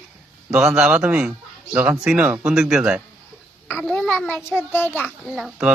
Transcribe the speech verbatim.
দোকান যাবা তুমি? দোকান চিনো? কোন দিক দিয়ে যায়? আমি মামার সাথে গেছিলাম।